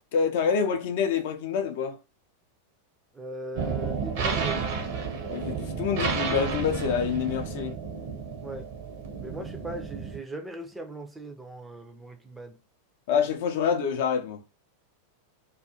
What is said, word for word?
T'as t'as regardé Walking Dead et Breaking Bad ou pas? Euh, les deux, ouais. Ok, tout, tout le monde dit que Breaking Bad c'est la- une des meilleures séries. Ouais. Mais moi, je sais pas, j'ai j'ai jamais réussi à me lancer dans euh, Breaking Bad. Ah, à chaque fois que je regarde, euh, j'arrête moi.